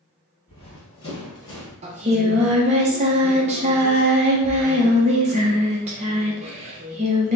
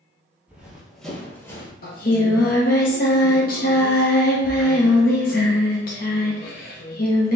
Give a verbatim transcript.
You are my sunshine, my only sunshine. You